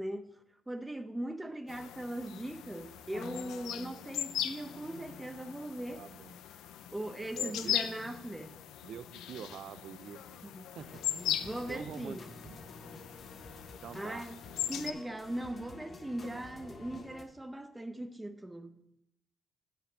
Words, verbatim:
Né? Rodrigo, muito obrigada pelas dicas. Eu anotei aqui, eu com certeza vou ver o, esse é, do Ben Affleck. Deu que o rabo, viu? Vou ver sim. Então, ai, que legal. Não, vou ver sim. Já me interessou bastante o título.